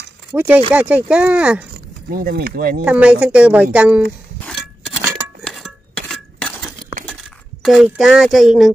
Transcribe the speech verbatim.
อุ้ยเจ๊จ้าเจ๊จ้านี่จะมีตัวนี้ทำไมฉันเจอบ่อยจังเจอจ้าเจออีกหนึ่ง